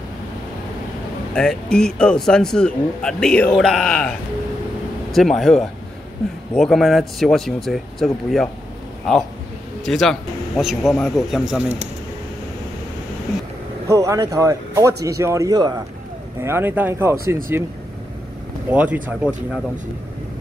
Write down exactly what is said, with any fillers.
哎，一二三四五啊，六啦，这买好啊。我感觉咱小可伤济，这个不要。好，结账。我想看卖还有欠啥物？好，安尼头的，啊，我钱先互你好啊。哎，安尼等下较有信心。我要去采购其他东西。